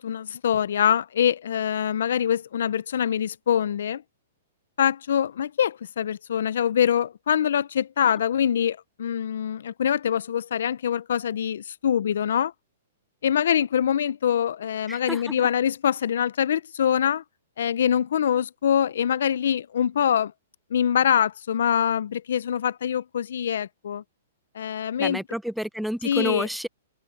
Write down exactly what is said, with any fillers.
fatto una storia e, ehm, magari ques una persona mi risponde, faccio: "Ma chi è questa persona?" Cioè, ovvero quando l'ho accettata, quindi, mhmm, alcune volte posso postare anche qualcosa di stupido, no, e magari in quel momento, ehm, magari mi arriva la risposta di un'altra persona, ehm, che non conosco e magari lì un po' mi imbarazzo, ma perché sono fatta io così, ecco. Ehm, Beh, ma è ment proprio perché non ti sì. conosci